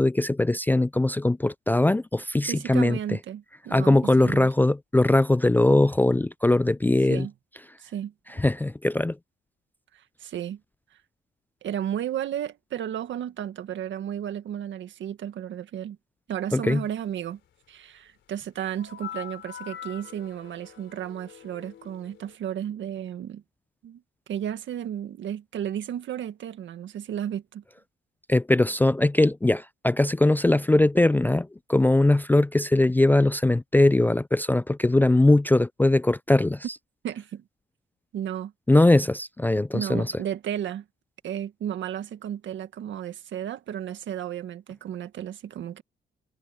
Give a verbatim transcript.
de que se parecían en cómo se comportaban o físicamente. Físicamente. Ah, No, como con los físicamente. rasgos, los rasgos del ojo, el color de piel. Sí, sí, Qué raro. sí. Eran muy iguales, pero los ojos no tanto, pero eran muy iguales como la naricita, el color de piel. Ahora son Ok. mejores amigos. Entonces estaba en su cumpleaños, parece que quince, y mi mamá le hizo un ramo de flores con estas flores de mm, que ella hace de, de- que le dicen flores eternas, no sé si las has visto. Eh, pero son, es que ya, acá se conoce la flor eterna como una flor que se le lleva a los cementerios a las personas porque duran mucho después de cortarlas. No, No esas. Ah, ya, entonces no no, sé. de tela. Eh, mi mamá lo hace con tela como de seda, pero no es seda, obviamente, es como una tela así como que